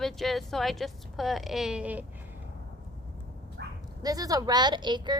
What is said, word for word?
images, so I just put a, this is a red acre